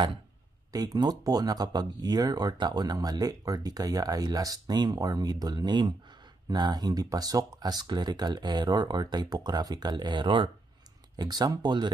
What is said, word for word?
Take note po na kapag year or taon ang mali or di kaya ay last name or middle name na hindi pasok as clerical error or typographical error. Example,